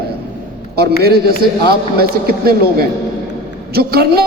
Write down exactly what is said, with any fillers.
और मेरे जैसे आप में से कितने लोग हैं जो करना